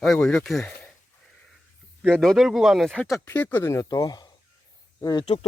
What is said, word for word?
아이고, 이렇게 너덜 구간은 살짝 피했거든요. 또 이쪽도